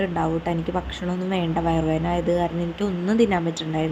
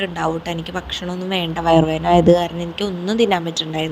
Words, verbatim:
ഉണ്ടാവും കേട്ടോ. എനിക്ക് ഭക്ഷണമൊന്നും വേണ്ട, വയറുവേദന ആയത് കാരണം എനിക്ക് ഒന്നും തിന്നാൻ പറ്റുന്നുണ്ടായിരുന്നു.